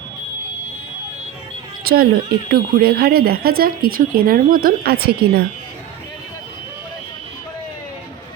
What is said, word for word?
চলো একটু ঘুরে ঘাড়ে দেখা যাক কিছু কেনার মতন আছে কিনা।